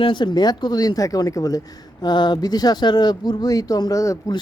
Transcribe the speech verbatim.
ক্লিয়ারেন্সের মেয়াদ কতদিন থাকে অনেকে বলে। বিদেশে আসার পূর্বেই তো আমরা পুলিশ